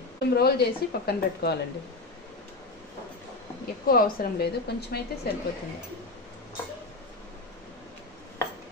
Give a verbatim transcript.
Role చేసి పక్కన పెట్టుకోవాలండి. ఎక్కువ అవసరం లేదు, కొంచెం అయితే సరిపోతుంది.